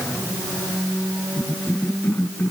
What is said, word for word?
(no speech)